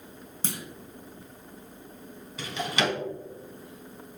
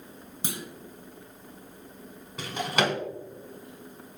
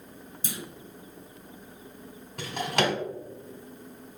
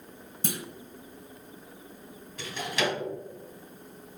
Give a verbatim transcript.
(no speech)